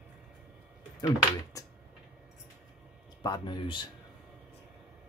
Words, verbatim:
Don't do it. It's bad news.